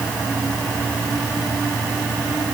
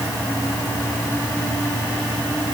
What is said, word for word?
(no speech)